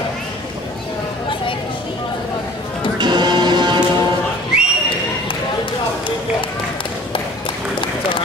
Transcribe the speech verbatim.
(no speech)